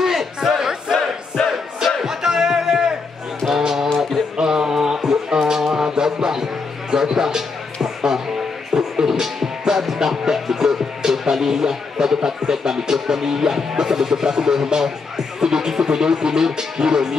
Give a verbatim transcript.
Pode dar fé de corpo, cefalia. Pode estar certo da microfonia. Você me pra com meu irmão. Tudo que você perdeu primeiro, ironia.